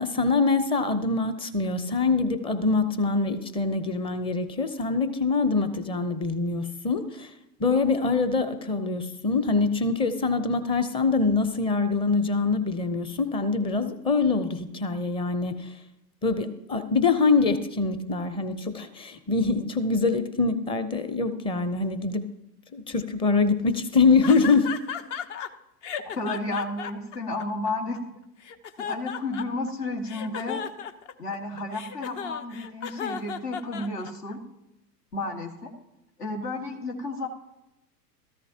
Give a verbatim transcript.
Sana mesela adım atmıyor. Sen gidip adım atman ve içlerine girmen gerekiyor. Sen de kime adım atacağını bilmiyorsun. Böyle bir arada kalıyorsun. Hani çünkü sen adım atarsan da nasıl yargılanacağını bilemiyorsun. Ben de biraz öyle oldu hikaye yani. Böyle bir, bir de hangi etkinlikler? Hani çok bir çok güzel etkinlikler de yok yani. Hani gidip türkü bara gitmek istemiyorum. Sana gelmek istemiyorum ama ben de ayak uydurma sürecinde yani hayatta yapmam dediğin şeyleri de yapabiliyorsun maalesef. Ee, böyle yakın zamanda